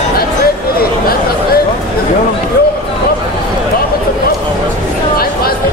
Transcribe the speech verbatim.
Erzählt mir nicht, das ist das.